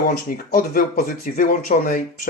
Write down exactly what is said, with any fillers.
Łącznik od pozycji wyłączonej